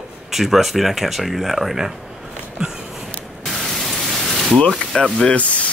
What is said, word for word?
She's breastfeeding. I can't show you that right now. Look at this